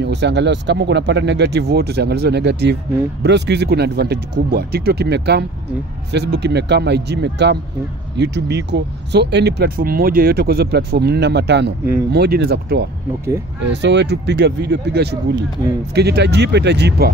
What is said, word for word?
Usiangalia kama kunapata negative vote, usiangalie negative. Mm. Bro, siku hizi kuna advantage kubwa. TikTok imekam, mm. Facebook imekam, I G imekam, mm. YouTube iko. So any platform moja yote kwa hizo platform nne ama tano, mm. moja inaweza kutoa. Okay. Eh, so wewe tu piga video, piga shughuli. Mm. Fikiji tajipa itajipa.